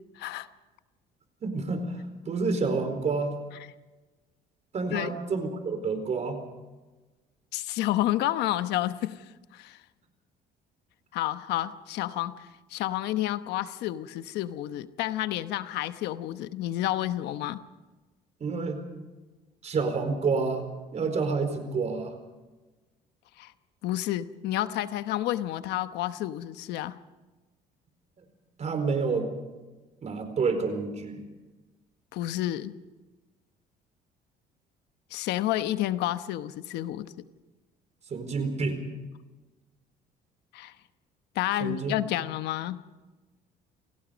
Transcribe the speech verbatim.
不是小黄瓜，但它对，这么久的瓜，小黄瓜蛮好笑的。好好，小黄小黄一天要刮四五十次胡子，但他脸上还是有胡子，你知道为什么吗？因为小黄瓜要叫它一直刮，不是，你要猜猜看，为什么他要刮四五十次啊？它没有拿对工具。不是，谁会一天刮四五十次胡子？神经病，答案要神经，讲了吗？